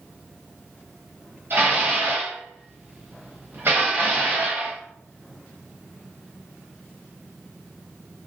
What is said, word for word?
(no speech)